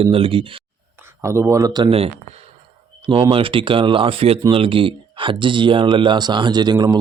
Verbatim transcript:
നൽകി. അതുപോലെ തന്നെ നോമ്പനുഷ്ഠിക്കാനുള്ള ആഫിയത്ത് നൽകി. ഹജ്ജ് ചെയ്യാനുള്ള എല്ലാ സാഹചര്യങ്ങളും